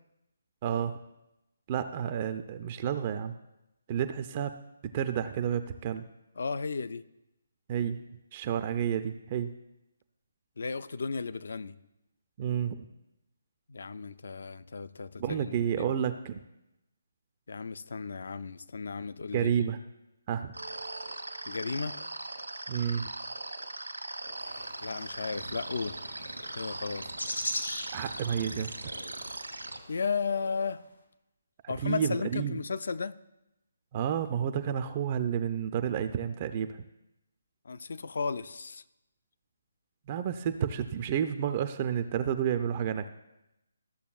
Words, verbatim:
آه. لأ، ال مش لدغة يا عم، اللي تحسّها بتردح كده وهي بتتكلّم. آه هي دي. هي، الشوارعجية دي، هي. اللي هي أخت دنيا اللي بتغني. إمم. يا عم أنت أنت أنت أنت باقول لك إيه، أقول لك يا عم استنى يا عم، استنى يا عم تقول لي. جريمة، ها. جريمة؟ إمم. لأ مش عارف، لأ قُل. كده خلاص. حق ميت يا اسطى. ياه! هو محمد قديم، سلام كان في قديم. المسلسل ده؟ آه، ما هو ده كان أخوها اللي من دار الأيتام تقريبًا. أنا نسيته خالص. لأ بس أنت مش هت مش هييجي في دماغك أصلًا إن التلاتة دول يعملوا حاجة ناجحة.